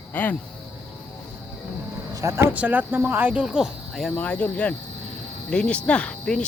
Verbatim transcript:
Ayan. Shout out sa lahat ng mga idol ko. Ayan mga idol yan. Linis na. Finish